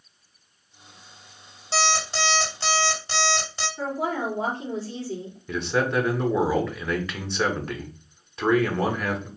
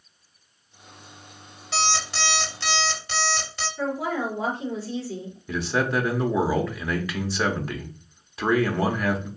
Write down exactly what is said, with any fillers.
For a while, walking was easy. It is said that in the world, in eighteen seventy, three and one half